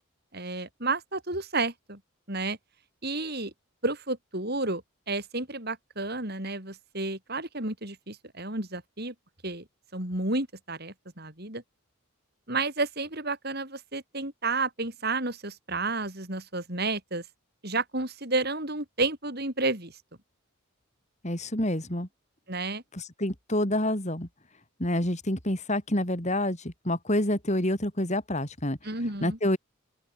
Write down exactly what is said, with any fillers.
Eh, mas tá tudo certo, né. E para o futuro é sempre bacana, né, você claro que é muito difícil, é um desafio, porque são muitas tarefas na vida, mas é sempre bacana você tentar pensar nos seus prazos, nas suas metas, já considerando um tempo do imprevisto, É isso mesmo. né. Você tem toda a razão, né, a gente tem que pensar que na verdade, uma coisa é a teoria, outra coisa é a prática, né. Na Uhum. teoria